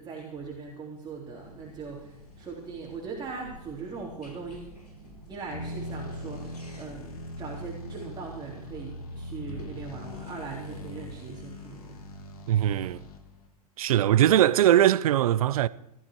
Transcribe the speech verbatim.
在英国这边工作的，那就说不定，我觉得大家组织这种活动一一来是想说，嗯、呃，找一些志同道合的人可以去那边玩玩；二来就可以认识一些朋友。嗯哼，是的，我觉得这个这个认识朋友的方式还